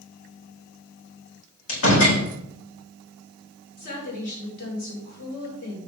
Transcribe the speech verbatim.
So that it should have done some cool things.